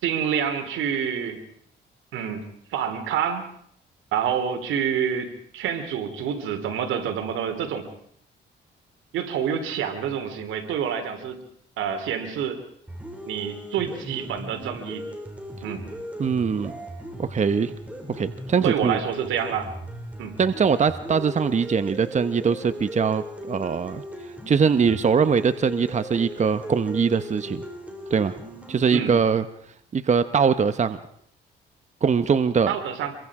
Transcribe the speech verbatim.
尽量去嗯反抗，然后去劝阻、阻止怎么的、怎怎么的这种又偷又抢的这种行为，对我来讲是呃先是你最基本的正义，嗯嗯 ，OK OK， 这样子对我来说是这样啦。这样，这样我大大致上理解你的正义都是比较呃，就是你所认为的正义，它是一个公益的事情，对吗？就是一个、嗯、一个道德上公众的道德上